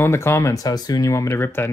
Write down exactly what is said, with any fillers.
in the comments how soon you want me to rip that